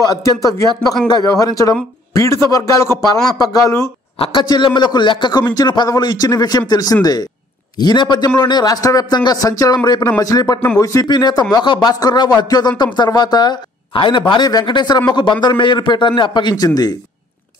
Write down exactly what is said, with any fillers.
అత్యంత వ్యూహాత్మకంగా వ్యవహరించడం, పీడిత వర్గాలకు పాలనా పగ్గాలు, అక్క చెల్లెమ్మలకు లెక్కకు మించిన పదవులు ఇచ్చిన విషయం తెలిసిందే. ఈ నేపథ్యంలోనే రాష్ట్ర వ్యాప్తంగా సంచలనం రేపిన మచిలీపట్నం వైసీపీ నేత మోకా భాస్కర్ రావు హత్యోదంతం తర్వాత ఆయన భార్య వెంకటేశ్వరమ్మకు బందరు మేయర్ పీఠాన్ని అప్పగించింది.